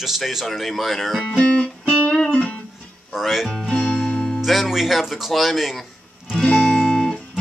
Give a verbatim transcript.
just stays on an A minor. Alright? Then we have the climbing